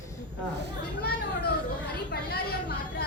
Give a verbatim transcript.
cinema ನೋಡೋರು ಹರಿ ಬಳ್ಳಾರಿಯವ್ರು ಮಾತ್ರ